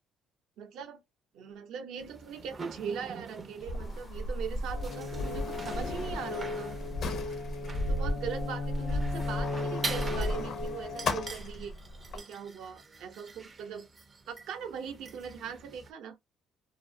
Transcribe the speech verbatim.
मतलब मतलब ये तो तूने कैसे झेला यार अकेले, मतलब ये तो मेरे साथ होता तो मुझे कुछ समझ ही नहीं आ रहा होता। ये तो बहुत गलत बात है, तूने उससे बात भी नहीं किया इस बारे में कि वो ऐसा क्यों कर रही है, ये क्या हुआ, ऐसा उसको मतलब पक्का ना वही थी, तूने ध्यान से देखा ना?